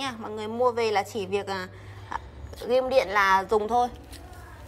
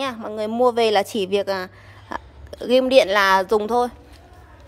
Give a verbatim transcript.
nha. Mọi người mua về là chỉ việc à, ghim điện là dùng thôi.